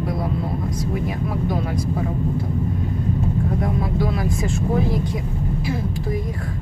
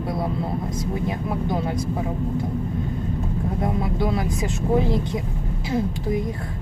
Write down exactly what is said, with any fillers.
Было много. Сегодня Макдональдс поработал. Когда в Макдональдсе школьники, то их